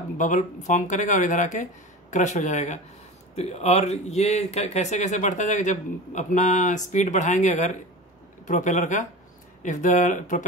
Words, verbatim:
Bubble form करेगा और इधर आके क्रश हो जाएगा। तो और ये कैसे कैसे बढ़ता जाएगा, जब अपना स्पीड बढ़ाएंगे अगर प्रोपेलर का, इफ़ द